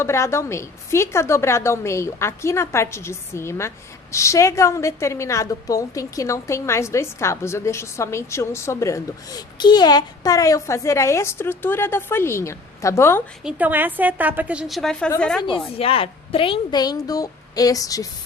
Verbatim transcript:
dobrado ao meio. Fica dobrado ao meio aqui na parte de cima, chega a um determinado ponto em que não tem mais dois cabos, eu deixo somente um sobrando, que é para eu fazer a estrutura da folhinha, tá bom? Então essa é a etapa que a gente vai fazer agora. Vamos iniciar prendendo este